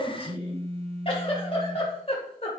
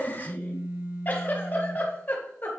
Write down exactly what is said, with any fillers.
(no speech)